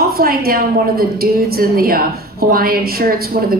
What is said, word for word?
I'll flag down one of the dudes in the uh, Hawaiian shirts, one of the